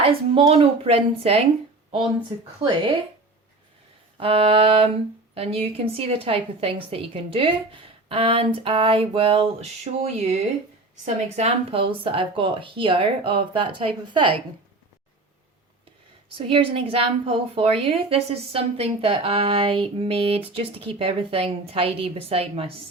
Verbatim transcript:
That is monoprinting onto clay. Um, and you can see the type of things that you can do. And I will show you some examples that I've got here of that type of thing. So here's an example for you. This is something that I made just to keep everything tidy beside my